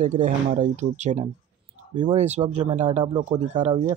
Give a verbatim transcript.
देख रहे हैं हमारा यूट्यूब चैनल। व्यूअर, इस वक्त जो मैं लाइट आप लोग को दिखा रहा हूँ ये